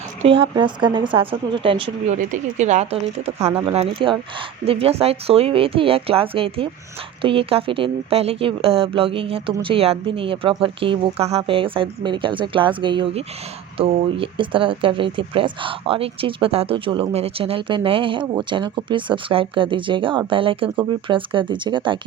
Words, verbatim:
तो यहाँ प्रेस करने के साथ साथ मुझे टेंशन भी हो रही थी क्योंकि रात हो रही थी तो खाना बनानी थी और दिव्या शायद सोई हुई थी या क्लास गई थी। तो ये काफ़ी दिन पहले की ब्लॉगिंग है तो मुझे याद भी नहीं है प्रॉपर कि वो कहाँ पे है, शायद मेरे ख्याल से क्लास गई होगी। तो ये इस तरह कर रही थी प्रेस। और एक चीज़ बता दूँ, जो लोग मेरे चैनल पे नए हैं वो चैनल को प्लीज़ सब्सक्राइब कर दीजिएगा और बेल आइकन को भी प्रेस कर दीजिएगा ताकि